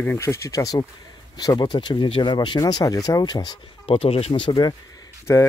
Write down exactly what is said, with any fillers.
W większości czasu w sobotę czy w niedzielę właśnie na sadzie, cały czas. Po to, żeśmy sobie te